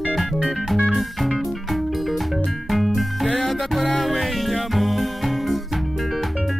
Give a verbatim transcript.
(no speech)